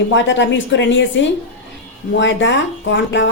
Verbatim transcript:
ময়দাটা মিক্স করে নিয়েছি, ময়দা, কর্নফ্লাওয়ার